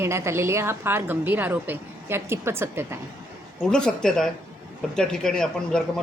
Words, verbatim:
घेण्यात आलेली आहे, हा फार गंभीर आरोप आहे. यात कितपत सत्यता आहे? पूर्ण सत्यता आहे, पण त्या ठिकाणी आपण जर का